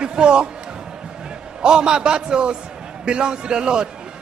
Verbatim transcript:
Before, all my battles belong to the Lord.